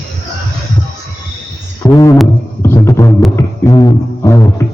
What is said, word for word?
Four center point, but in out.